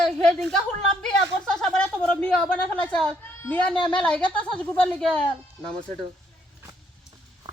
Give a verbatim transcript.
সেদিনকে শুনলাম বিয়া করছস আবার এত বড় মিয়া বানায় ফেলাইছস মিয়া নিয়ে মেলাই গেতাছস গুবার লিগে নাম সেটো